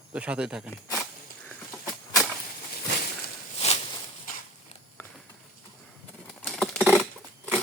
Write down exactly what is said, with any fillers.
তো সাথেই থাকেন।